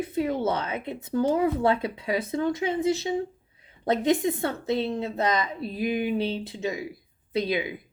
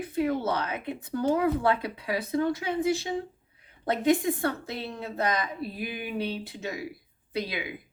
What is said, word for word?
feel like it's more of like a personal transition. Like this is something that you need to do for you.